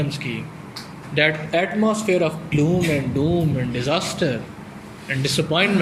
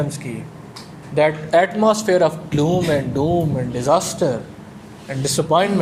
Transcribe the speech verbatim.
की, that atmosphere of gloom and doom and disaster and disappointment